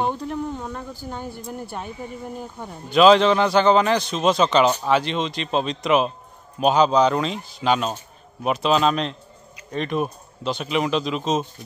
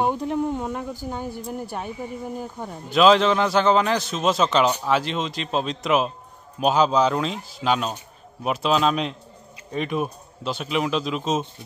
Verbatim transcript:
कहूले मु मना करछि नाही जीवने जाई परिबेनी खरा। जय जगन्नाथ सांग माने शुभ सकाळ। आज होची पवित्र महाबारुणी स्नान। वर्तमान आमे एठू दस किलोमीटर दूर को